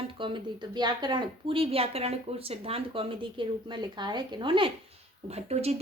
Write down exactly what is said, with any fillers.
कौमुदी, तो व्याकरण पूरी व्याकरण को सिद्धांत कौमुदी के रूप में लिखा है किन्होंने, भट्टू जी